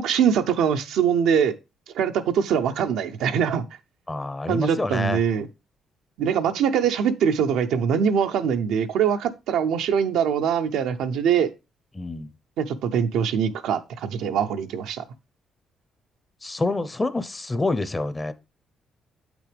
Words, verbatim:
審査とかの質問で聞かれたことすら分かんないみたいなああ、あり感じまだすったんよね。で、で、なんか街中で喋ってる人とかいても何にも分かんないんで、これ分かったら面白いんだろうな、みたいな感じで、うん。じゃあちょっと勉強しに行くかって感じでワーホリ行きました。それも、それもすごいですよね。